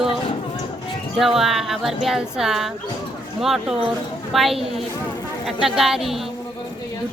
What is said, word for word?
দেওয়া, আবার বেলচা, মোটর, পাইপ, একটা গাড়ি,